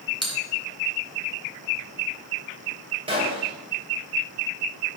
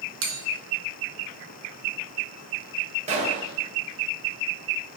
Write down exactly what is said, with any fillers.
(no speech)